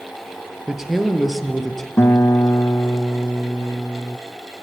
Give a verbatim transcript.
The Taylor listened with attention.